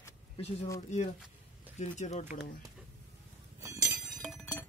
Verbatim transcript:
पीछे से रोड, ये ये नीचे रोड पड़ा हुआ है।